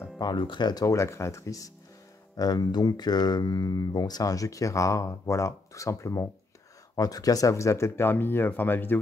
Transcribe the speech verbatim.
par le créateur ou la créatrice. Euh, donc, euh, bon, c'est un jeu qui est rare, voilà, tout simplement. En tout cas, ça vous a peut-être permis, enfin, ma vidéo